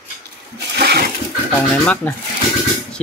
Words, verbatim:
Còn này mắt nè.